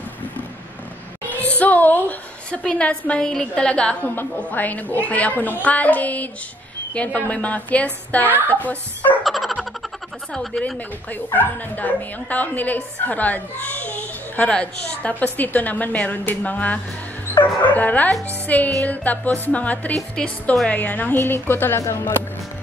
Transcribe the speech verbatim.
So, sa Pinas, mahilig talaga akong mag-ukay. Nag-ukay ako nung college. Yan, pag may mga fiesta. Tapos, um, sa Saudi rin may ukay-ukay nun ang dami. Ang tawag nila is Haraj. Haraj. Tapos dito naman meron din mga garage sale. Tapos mga thrifty store. Ayan, ang hilig ko talagang mag